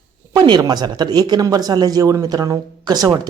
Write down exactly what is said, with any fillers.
पनीर मसाला. तर एक नंबर झालं जेवण मित्रांनो. कसं वाटतं